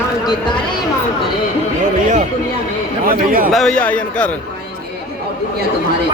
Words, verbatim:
की तारीफ करें भैया। हाँ भैया भैया आइए घर और दुनिया तुम्हारे